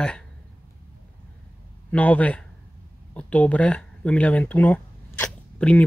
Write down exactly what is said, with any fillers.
nove ottobre duemilaventuno, primi